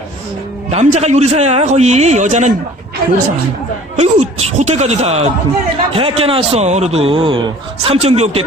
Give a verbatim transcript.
남자가 요리사야 거의. 여자는 요리사 아니야. 아이고 호텔까지 다 대학교 나왔어. 그래도 삼천 개업 때